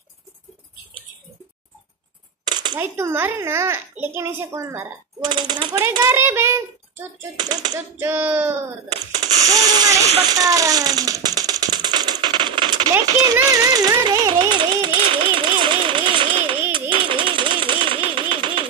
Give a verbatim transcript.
भाई तुम मर ना, लेकिन इसे कौन मारा वो देखना पड़ेगा रे बहन। चो चो चो चो चोर छोड़ूंगा नहीं, बता रहा हूँ। लेकिन ना ना ना रे रे रे रे रे रे रे रे रे रे रे रे रे रे रे रे रे